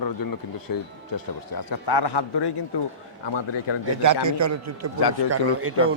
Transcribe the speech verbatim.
করার জন্য কিন্তু সেই চেষ্টা করছে। আজকে তার হাত ধরেই কিন্তু আমাদের এখানে জাতীয় চলচ্চিত্র পুরস্কার